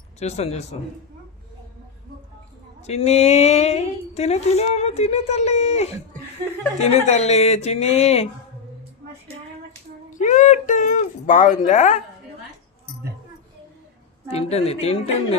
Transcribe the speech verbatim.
చూస్తాను చూస్తాను. చిన్ని తిను తిను అమ్మ తిను తల్లి తిను తల్లి చిన్ని. క్యూట్ బాగుందా? తింటుంది తింటుంది.